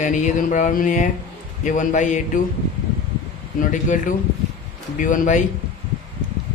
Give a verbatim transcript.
यानी ये दोनों बराबर में है ए one by A to not equal to be one by